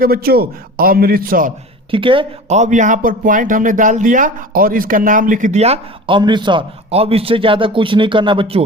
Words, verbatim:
बच्चों अमृतसर। ठीक है, अब यहाँ पर पॉइंट हमने डाल दिया और इसका नाम लिख दिया अमृतसर। अब इससे ज़्यादा कुछ नहीं करना बच्चों।